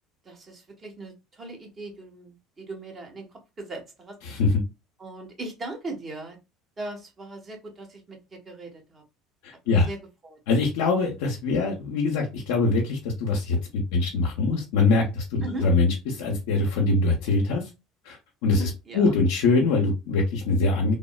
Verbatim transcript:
Das ist wirklich 'ne tolle Idee, du die du mir da in den Kopf gesetzt hast. Und ich danke dir. Das war sehr gut, dass ich mit dir geredet habe. Hat mich Ja. sehr gefreut. Also, ich glaube, das wäre wie gesagt, ich glaube wirklich, dass du was jetzt mit Menschen machen musst. Man merkt, dass du 'n Mhm. anderer Mensch bist als der du von dem du erzählt hast. Und das ist gut Ja. und schön, weil du wirklich 'ne sehr ange